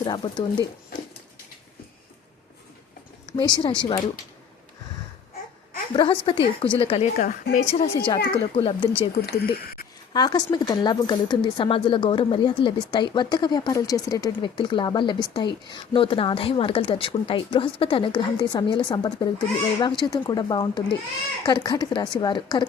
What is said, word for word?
రాబోతుంది. మేషరాశి వారు బృహస్పతి కుజుల కలయిక మేషరాశి జాతకులకు లబ్ధిని చేకూరుతుంది. ఆకస్మిక ధనలాభం కలుగుతుంది. సమాజంలో గౌరవ మర్యాదలు లభిస్తాయి. వర్తక వ్యాపారాలు చేసేటటువంటి వ్యక్తులకు లాభాలు లభిస్తాయి. నూతన ఆదాయ మార్గాలు తెరుచుకుంటాయి. బృహస్పతి అనుగ్రహంతో ఈ సమయంలో సంపద పెరుగుతుంది. వైవాహిక జీవితం కూడా బాగుంటుంది. కర్కాటక రాశి వారు